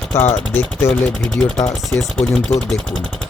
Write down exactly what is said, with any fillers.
তা দেখতে হলে ভিডিওটা শেষ পর্যন্ত দেখুন।